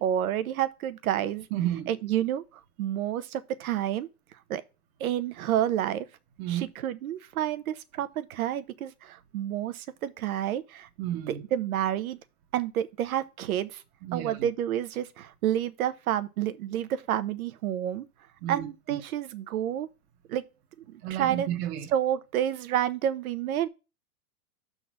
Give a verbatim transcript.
already have good guys. And you know, most of the time, like in her life, she Mhm. couldn't find this proper guy because most of the guy they, Mhm. they're married and they, they have kids, and Yeah. what they do is just leave the fam li- leave the family home, and they Mhm. just go like I like trying to to get away. stalk these random women.